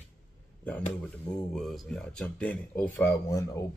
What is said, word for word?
y'all knew what the move was when y'all jumped in it. oh five one, oh